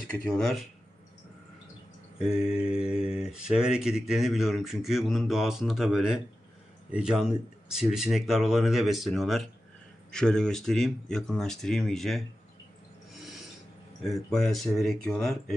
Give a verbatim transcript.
tüketiyorlar. Ee, severek yediklerini biliyorum çünkü bunun doğasında da böyle e, canlı sivrisinekler olanıyla besleniyorlar. Şöyle göstereyim, yakınlaştırayım iyice. Evet, bayağı severek yiyorlar.